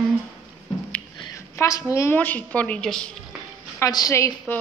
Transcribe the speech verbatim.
fast warm wash is probably just, I'd say for